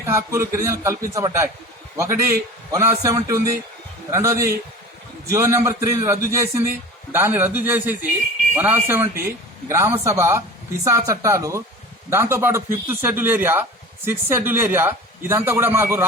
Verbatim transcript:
హక్కులు గిరిజనులకు కల్పించబడ్డాయి. ఒకటి వన్ ఆర్ సెవెంటీ ఉంది. రెండోది జియో నెంబర్ త్రీని రద్దు చేసింది. దాన్ని రద్దు చేసేసి వన్ ఆర్ సెవెంటీ గ్రామ సభ హిసా చట్టాలు, దాంతోపాటు fifth schedule area, sixth schedule area, ఇదంతా కూడా మాకు